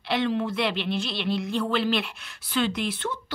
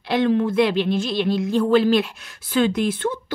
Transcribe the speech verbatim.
المذاب يعني جي يعني اللي هو الملح. سو ديسو